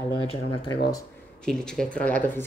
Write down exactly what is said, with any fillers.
allora c'era un'altra cosa, Cilic che è crollato fisicamente.